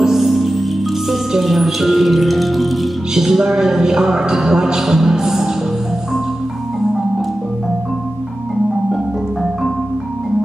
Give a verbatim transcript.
Sister knows you're here. She's learning the art of watchfulness.